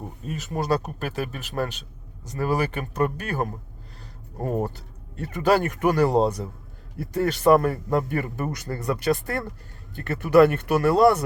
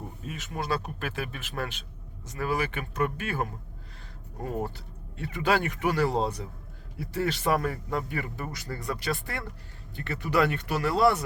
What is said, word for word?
її ж можна купити більш-менш з невеликим пробігом. От. І туди ніхто не лазив. І той ж самий набір беушних запчастин, тільки туди ніхто не лазив.